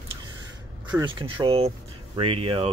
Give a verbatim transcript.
cruise control, radio,